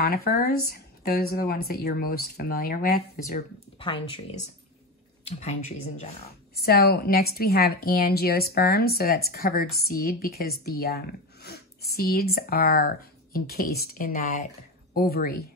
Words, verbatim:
conifers, those are the ones that you're most familiar with. Those are pine trees, pine trees in general. So next we have angiosperms. So that's covered seed because the um, seeds are encased in that ovary